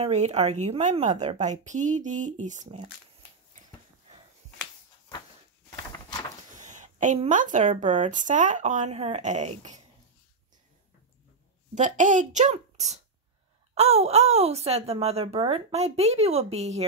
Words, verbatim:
Read Are You My Mother by P D Eastman. A mother bird sat on her egg. The egg jumped. Oh, oh, said the mother bird, my baby will be here.